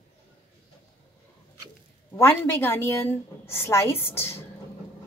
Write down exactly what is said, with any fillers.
one big onion sliced,